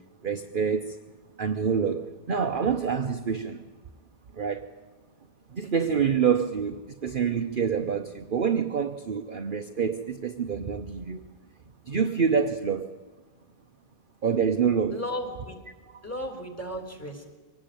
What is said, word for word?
respect, and the whole lot. Now, I want to ask this question, right? This person really loves you, this person really cares about you, but when you come to um, respect, this person does not give you. Do you feel that is love, or there is no love? Love with love without respect.